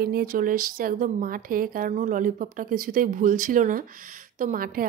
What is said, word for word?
নিয়ে চলে এসেছে একদম মাঠে, কারণ ও ললিপপটা কিছুতেই ভুলছিল না। তো মাঠে